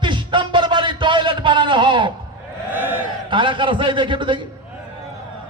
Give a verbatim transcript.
বত্রিশ নম্বর বাড়ি টয়লেট বানানো হোক। কারা কারা চাই দেখি একটু দেখি।